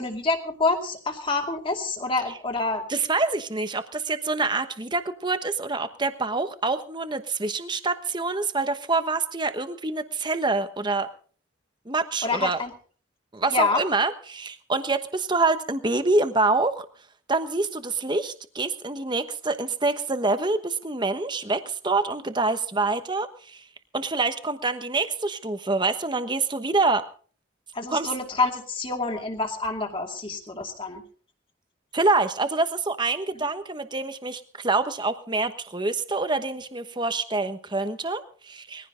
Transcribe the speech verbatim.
eine Wiedergeburtserfahrung ist? Oder, oder? Das weiß ich nicht, ob das jetzt so eine Art Wiedergeburt ist oder ob der Bauch auch nur eine Zwischenstation ist, weil davor warst du ja irgendwie eine Zelle oder Matsch oder, oder halt ein, was ja. auch immer. Und jetzt bist du halt ein Baby im Bauch, dann siehst du das Licht, gehst in die nächste, ins nächste Level, bist ein Mensch, wächst dort und gedeihst weiter. Und vielleicht kommt dann die nächste Stufe, weißt du, und dann gehst du wieder. Also so eine Transition in was anderes, siehst du das dann? Vielleicht. Also das ist so ein Gedanke, mit dem ich mich, glaube ich, auch mehr tröste oder den ich mir vorstellen könnte.